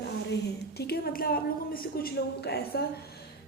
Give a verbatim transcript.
आ रहे हैं, ठीक है। मतलब आप लोगों में से कुछ लोगों का ऐसा